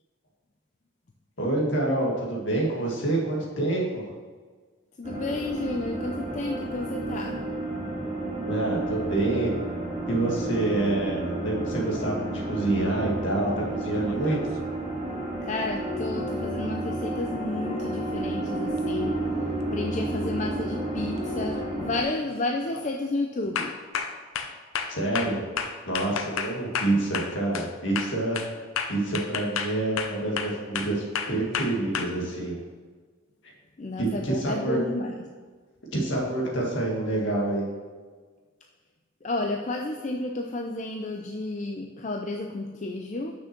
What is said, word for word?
Oi, Carol, tudo bem com você? Quanto tempo? Tudo bem, Júnior? Quanto tempo que você tá? Ah, tô bem. E você, é, lembro que você gostava de cozinhar e tal, tá cozinhando muito? Cara, tô, tô fazendo umas receitas muito diferentes assim. Aprendi a fazer massa de pizza, várias, várias receitas no YouTube. Sério? Nossa, eu amo pizza, cara. Pizza, pizza pra mim é uma das minhas comidas preferidas, assim. Que, Nossa, é que bom, é bom sabor, demais. que sabor que tá saindo legal aí? Olha, quase sempre eu tô fazendo de calabresa com queijo.